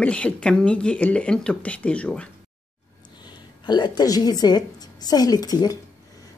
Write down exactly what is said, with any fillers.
ملح الكمية اللي انتم بتحتاجوها. هلا التجهيزات سهلة كتير.